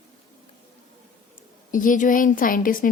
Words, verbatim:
ये जो है इन साइंटिस्ट ने